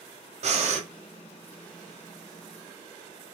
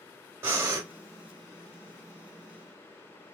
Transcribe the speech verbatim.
(no speech)